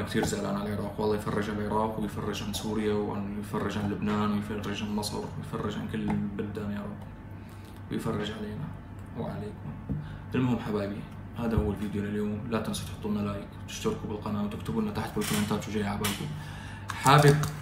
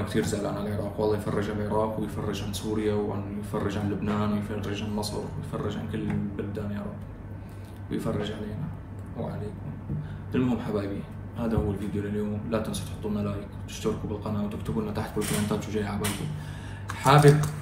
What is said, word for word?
كثير زعلان على العراق، والله يفرج عن العراق ويفرج عن سوريا ويفرج عن لبنان ويفرج عن مصر ويفرج عن كل البلدان يا رب، ويفرج علينا وعليكم. المهم حبايبي، هذا هو الفيديو لليوم. لا تنسوا تحطوا لنا لايك، تشتركوا بالقناه وتكتبوا لنا تحت بالكومنتات شو جاي على بالكم. حابب